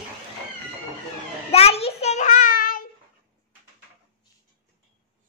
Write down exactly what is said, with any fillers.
Daddy said hi.